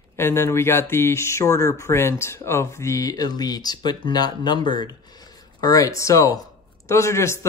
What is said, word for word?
And then we got the shorter print of the Elite, but not numbered. All right, so those are just the